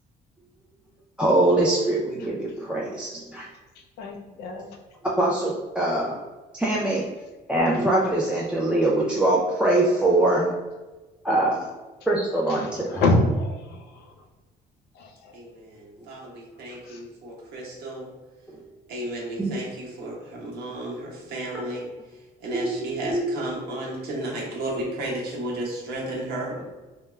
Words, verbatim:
Holy Spirit, we give you praise. Thank God. Apostle uh, Tammy and Prophetess Angelia, would you all pray for uh, Crystal on tonight? Amen. Father, we thank you for Crystal. Amen. We thank you for her mom, her family, and as she has come on tonight, Lord, we pray that you will just strengthen her.